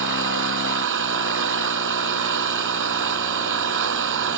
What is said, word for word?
(no speech)